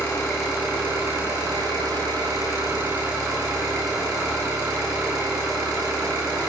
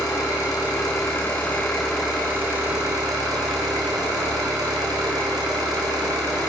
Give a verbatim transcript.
(no speech)